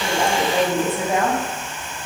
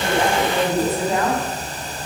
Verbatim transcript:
Isabel.